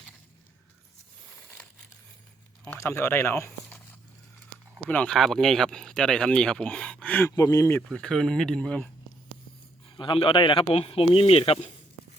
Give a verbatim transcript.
ทำเท่าได้แล้วพี่น้องขาบักไงครับจะได้ทำนี่ครับผมบ่มีมีดเครื่องนึงให้ดินเพิ่มเราทำเท่าได้แล้วครับผมบ่มีมีดครับ